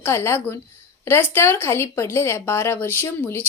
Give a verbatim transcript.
का लागून रस्त्यावर खाली पडलेल्या बारा वर्षीय मुलीच्या